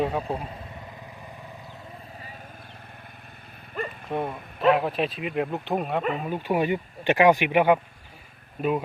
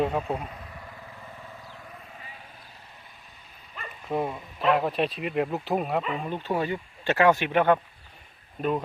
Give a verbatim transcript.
ดูครับผมก็ตาก็ใช้ชีวิตแบบลูกทุ่งครับผมลูกทุ่งอายุจะเก้าสิบแล้วครับดู